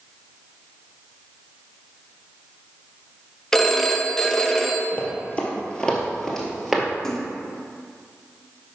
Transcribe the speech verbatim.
(no speech)